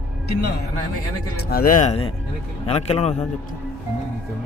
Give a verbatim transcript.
తిన్నా వెనకెళ్ళి అదే అదే వెనక్కి వెళ్ళిన చెప్తా